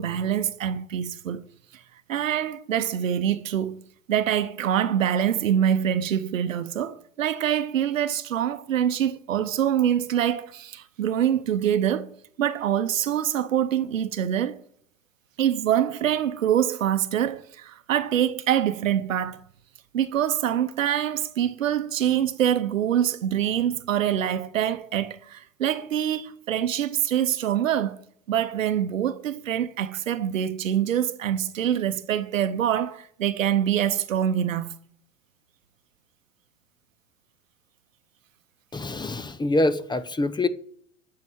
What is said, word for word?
balanced and peaceful. And that's very true that I can't balance in my friendship field also. Like I feel that strong friendship also means like growing together but also supporting each other. If one friend grows faster or take a different path, because sometimes people change their goals, dreams, or a lifetime at like the friendship stays stronger. But when both the friend accept their changes and still respect their bond, they can be as strong enough. Yes, absolutely.